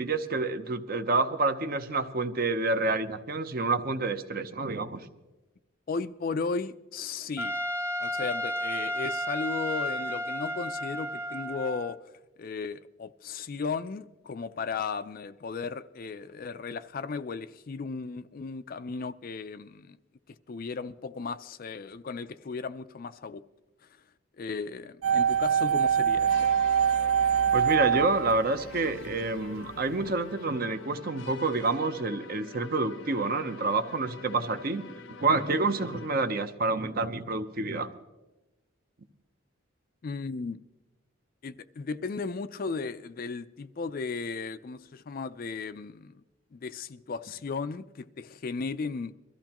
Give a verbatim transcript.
Dirías que el, tu, el trabajo para ti no es una fuente de realización, sino una fuente de estrés, ¿no? Digamos. Hoy por hoy, sí. O sea, eh, es algo en lo que no considero que tengo eh, opción como para eh, poder eh, relajarme o elegir un, un camino que, que estuviera un poco más, eh, con el que estuviera mucho más a gusto. Eh, en tu caso, ¿cómo sería esto? Pues mira, yo la verdad es que eh, hay muchas veces donde me cuesta un poco, digamos, el, el ser productivo, ¿no? En el trabajo, no sé si te pasa a ti. ¿Qué consejos me darías para aumentar mi productividad? Mm, depende mucho de, del tipo de, ¿cómo se llama? De, de situación que te generen